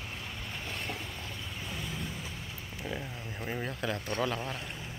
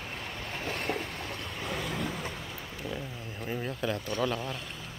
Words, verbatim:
Eh, mi amigo ya se le atoró la vara.